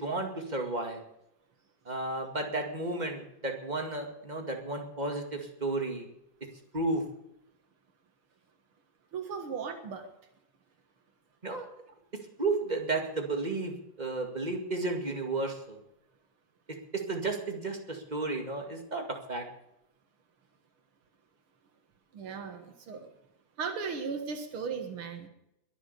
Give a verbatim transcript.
want to survive. Uh, but that moment, that one, uh, you know, that one positive story, it's proof. Proof of what, but? You know, it's proof that, that the belief, uh, belief isn't universal. It, it's the just, it's just a story. You know, it's not a fact. Yeah, so how do I use these stories, man?